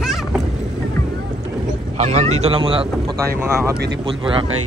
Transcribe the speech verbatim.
Hanggang dito lang muna po tayo mga ka-beautiful Boracay.